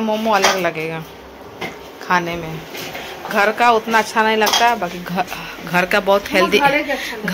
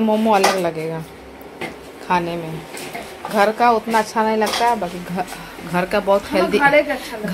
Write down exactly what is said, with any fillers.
मोमो अलग लगेगा खाने में। घर का उतना अच्छा नहीं लगता, बाकी घर घर का बहुत हेल्दी